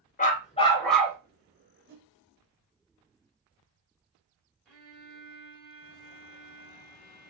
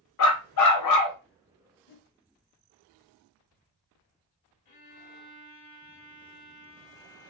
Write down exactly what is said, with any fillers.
(no speech)